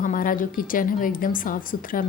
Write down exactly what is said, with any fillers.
हमारा जो किचन है वो एकदम साफ़ सुथरा